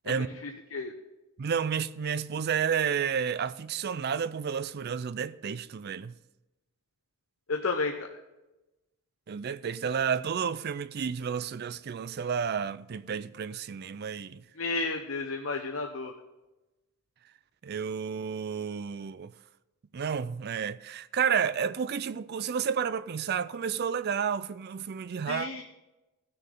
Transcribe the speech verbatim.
É muito difícil que. Não, minha, minha esposa é aficionada por Velozes e Furiosos, eu detesto, velho. Eu também, cara. Eu detesto. Ela, todo filme que de Velozes e Furiosos que lança, ela me pede pra ir no cinema e Meu Deus, eu imagino a dor. eu. Não, é. Cara, é porque, tipo, se você parar pra pensar, começou legal, o filme, um filme de rádio. Sim,